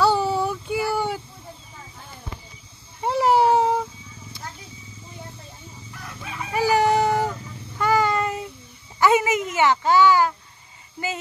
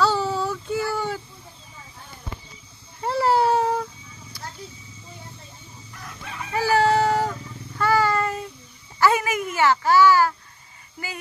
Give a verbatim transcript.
Oh, cute. Hello. Hello. Hi. Ay, nahihiya ka.